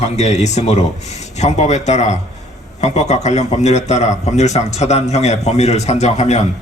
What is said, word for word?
관계에 있으므로 형법에 따라 형법과 관련 법률에 따라 법률상 처단형의 범위를 산정하면